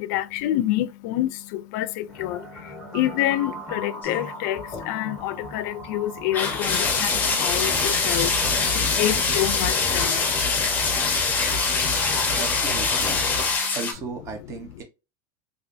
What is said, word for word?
It actually make phones super secure. Even predictive text and autocorrect use A I to understand how to help. It saves so much time. That's nice. Yeah. Also, I think